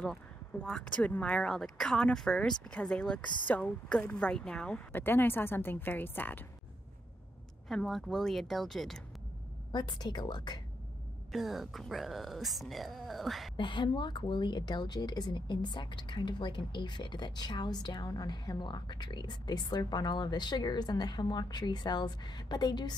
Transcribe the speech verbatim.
walk to admire all the conifers because they look so good right now. But then I saw something very sad. Hemlock woolly adelgid. Let's take a look. Oh, gross, no. The hemlock woolly adelgid is an insect, kind of like an aphid, that chows down on hemlock trees. They slurp on all of the sugars in the hemlock tree cells, but they do